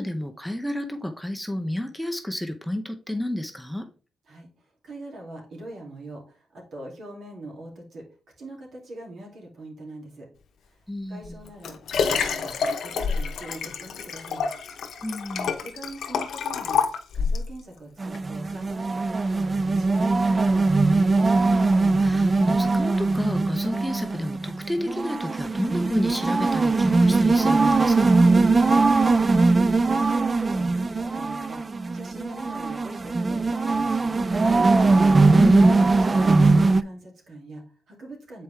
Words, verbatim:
でも貝殻とか海藻を見分けやすくするポイントって何ですか？はい。貝殻は色や模様、あと表面の凹凸、口の形が見分けるポイントなんです。うん、海藻なら黒い色や手触りに注目してください。うん、図鑑スマートフォンで画像検索を使って貝殻の色を確認します。あの図鑑とか画像検索でも特定できないときはどんな風に調べたり記録したりするものですか？色や色の変化を写真やメモに残しておくと分かりやすいです。うん、観察館や博物館